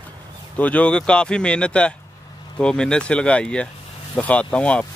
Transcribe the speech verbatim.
तो जो कि काफ़ी मेहनत है, तो मेहनत से लगाई है। दिखाता हूँ आप